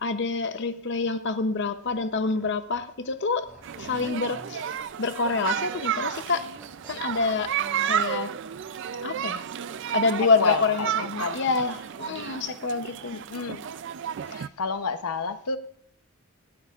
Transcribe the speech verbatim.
ada replay yang tahun berapa dan tahun berapa itu tuh saling ber, berkorelasi atau gimana sih Kak? Kan ada kayak apa ya? Ada dua drakor yang sama. Iya, hmm, sequel gitu. Hmm. Kalau nggak salah tuh